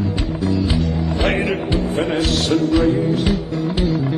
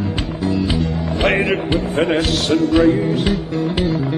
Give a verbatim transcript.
Played it with finesse and grace,